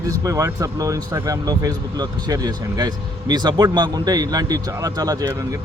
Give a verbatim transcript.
తీసుకుపోయి వాట్సాప్లో, ఇన్స్టాగ్రామ్లో, ఫేస్బుక్లో షేర్ చేసేయండి గైస్. మీ సపోర్ట్ మాకుంటే ఇలాంటివి చాలా చాలా చేయడానికి